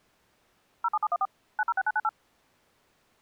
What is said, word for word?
(no speech)